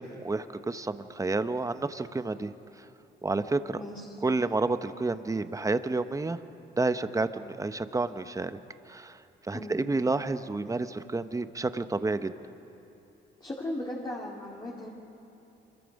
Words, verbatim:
ويحكي قصة من خياله عن نفس القيمة دي. وعلى فكرة ماشي. كل ما ربط القيم دي بحياته اليومية ده هيشجعته إنه- هيشجعه إنه يشارك، فهتلاقيه إمم. بيلاحظ ويمارس في القيم دي بشكل طبيعي جدا. شكرًا بجد على معلوماتك.